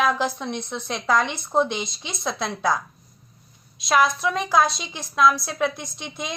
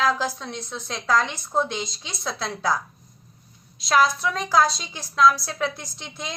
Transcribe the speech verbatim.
अगस्त उन्नीस सौ सैतालीस को देश की स्वतंत्रता। शास्त्रों में काशी किस नाम से प्रतिष्ठित है?